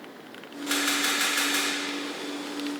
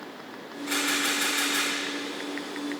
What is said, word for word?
(no speech)